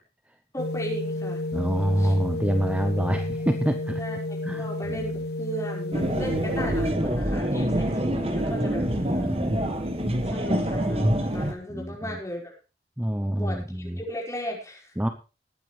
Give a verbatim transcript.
พกไปเองค่ะอ๋อเตรียมมาแล้วร้อยใช่ก็ไปเล่นกับเพื่อนมันเล่นกันได้หลายคนนะคะก็จะแบบสนุกมากๆเลยแบบบอร์ดเกมยุคแรกๆเนาะ